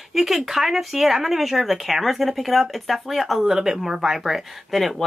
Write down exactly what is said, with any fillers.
You can kind of see it. I'm not even sure if the camera's going to pick it up. It's definitely a little bit more vibrant than it was